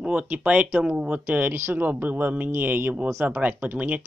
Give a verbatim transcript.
Вот, и поэтому вот решено было мне его забрать под монитор.